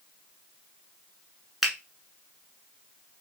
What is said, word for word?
(no speech)